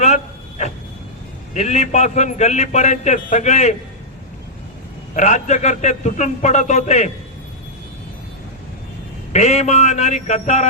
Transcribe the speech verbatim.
दिल्ली पासून गल्लीपर्यंतचे सगळे राज्यकर्ते तुटून पडत होते. बेईमान आणि गद्दार